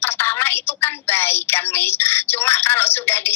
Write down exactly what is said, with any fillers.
pertama itu kan baik kan, Miss. Cuma kalau sudah di